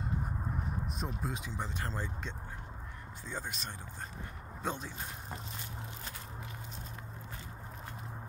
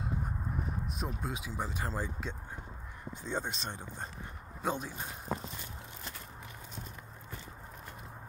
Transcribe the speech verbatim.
Still boosting by the time I get to the other side of the building.